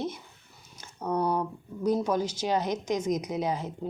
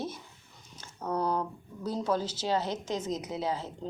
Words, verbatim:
बिन पॉलिशचे आहेत तेच घेतलेले आहेत.